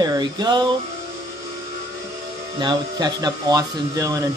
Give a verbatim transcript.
There we go. Now we're catching up Austin, Dylan, and